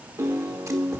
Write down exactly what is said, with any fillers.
(no speech)